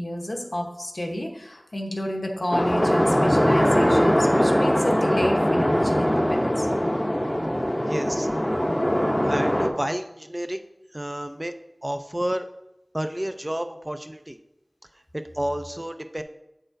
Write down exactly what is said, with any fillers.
years of study, including the college and specializations, which means a delayed financial independence. Yes, and while engineering uh, may offer earlier job opportunity, it also depends